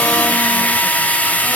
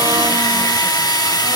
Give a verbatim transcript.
(no speech)